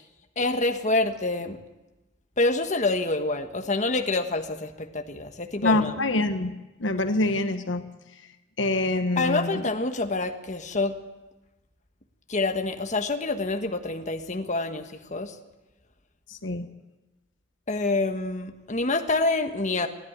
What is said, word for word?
Es re fuerte. Pero yo se lo digo igual. O sea, no le creo falsas expectativas. Es tipo, No, está no. bien, me parece bien eso. Además Em, falta mucho para que yo quiera tener. O sea, yo quiero tener tipo treinta y cinco años, hijos. sí. Em, ni más tarde ni a